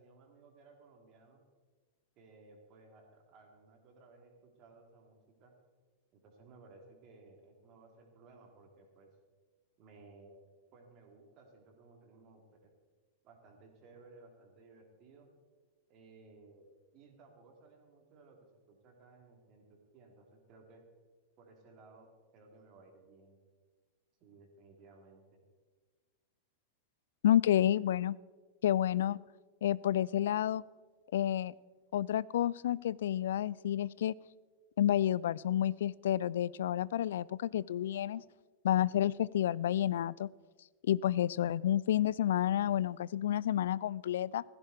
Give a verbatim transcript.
Tenía un amigo que era colombiano, que pues a- alguna que otra vez he escuchado esa música, entonces me parece que eso no va a ser problema porque pues me, pues me gusta, siento que es un ritmo pues, bastante chévere, bastante divertido, eh, y tampoco saliendo mucho de lo que se escucha acá en, en Turquía, entonces creo que por ese lado creo que me va a ir bien, sí, definitivamente. Ok, bueno, qué bueno eh, por ese lado. Eh, Otra cosa que te iba a decir es que en Valledupar son muy fiesteros. De hecho, ahora para la época que tú vienes van a hacer el Festival Vallenato y pues eso es un fin de semana, bueno, casi que una semana completa